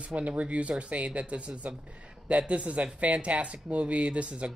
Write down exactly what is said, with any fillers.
when the reviews are saying that this is a that this is a fantastic movie. This is a